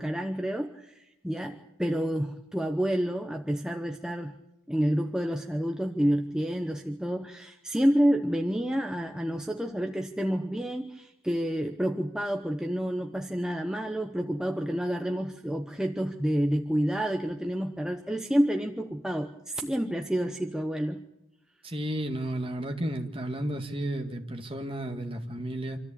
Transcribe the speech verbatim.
Carán, creo, ¿ya? Pero tu abuelo, a pesar de estar en el grupo de los adultos divirtiéndose y todo, siempre venía a, a nosotros a ver que estemos bien, que preocupado porque no, no pase nada malo, preocupado porque no agarremos objetos de, de cuidado y que no tenemos que agarrar. Él siempre bien preocupado, siempre ha sido así tu abuelo. Sí, no, la verdad que hablando así de, de personas de la familia,